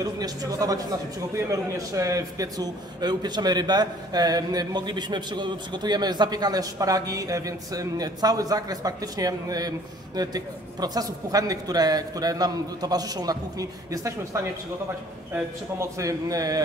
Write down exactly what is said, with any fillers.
Również przygotować, znaczy przygotujemy również w piecu, upieczemy rybę, moglibyśmy, przygotujemy zapiekane szparagi, więc cały zakres praktycznie tych procesów kuchennych, które, które nam towarzyszą na kuchni, jesteśmy w stanie przygotować przy pomocy